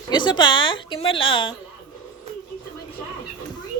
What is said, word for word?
Isa pa? Kimal ah.